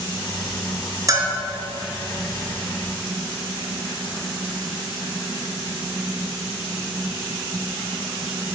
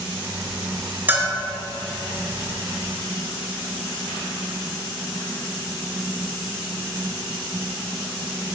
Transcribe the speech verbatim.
(no speech)